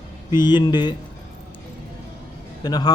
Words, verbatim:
P ഉണ്ട്, പിന്നെ